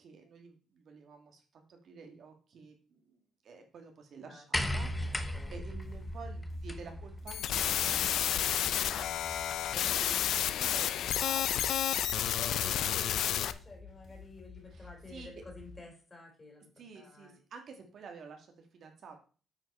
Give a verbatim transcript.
Che noi gli volevamo soltanto aprire gli occhi, mhmm, e poi dopo si è lasciata e il un po' diede la colpa anche cioè che magari gli mettevate Sì, delle e cose in testa che l'hanno sì, sì, sì, portata anche se poi l'aveva lasciato il fidanzato.